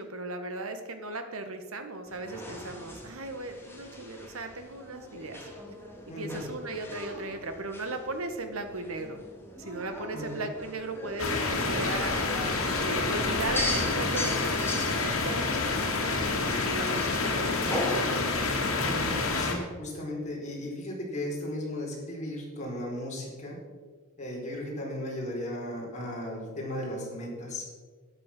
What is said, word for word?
pero la verdad es que no la aterrizamos. A veces pensamos, ay, güey, o sea, tengo unas ideas. Y piensas una y otra y otra y otra, pero no la pones en blanco y negro. Si no la pones en blanco y negro, puedes justamente, y, y fíjate que esto mismo de escribir con la música, eh, yo creo que también me ayudaría al tema de las metas.